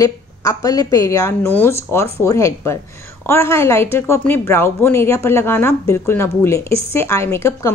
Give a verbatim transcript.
Lip, upper lip area, knows और forehead पर। और हाइलाइटर को अपने ब्राउ बोन एरिया पर लगाना बिल्कुल ना भूलें, इससे आई मेकअप